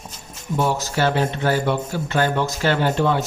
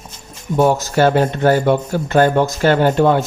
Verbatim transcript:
Box cabinet dry box dry box cabinet വാങ്ങിച്ചു.